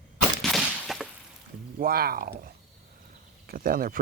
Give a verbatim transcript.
Wow. Got down there pretty